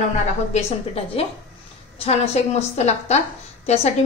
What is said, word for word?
बनवणार आहोत बेसन पिठाचे, छान असे मस्त लागतात। त्यासाठी